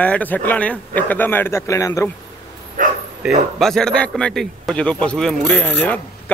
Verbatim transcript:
Mat set लाने एक अद्धा मैट चक लेने अंदरों ते बस सिटदे एक मिनट ही। जो पशु के मूहरे आए जे ना